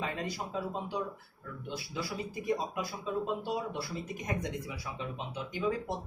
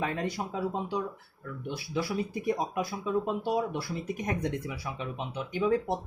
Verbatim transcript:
binary সংখ্যা রূপান্তর, দশমিক থেকে অক্টাল সংখ্যা রূপান্তর, দশমিক থেকে হেক্সাডেসিমাল সংখ্যা রূপান্তর, এভাবে